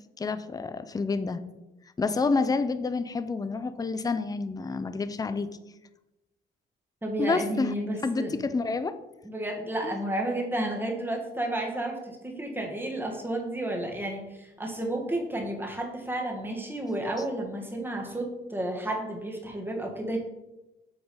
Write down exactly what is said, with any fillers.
كده في في البيت ده، بس هو ما زال البيت ده بنحبه وبنروح له كل سنة يعني ما ما اكدبش عليكِ. طب بس يعني بس حدوتتي كانت مرعبة؟ بجد لأ مرعبة جدًا، أنا لغاية دلوقتي طيب عايزة أعرف تفتكري كان إيه الأصوات دي والّا يعني أصل ممكن كان يبقى حد فعلًا ماشي وأول لمّا سمع صوت حد بيفتح الباب أو كده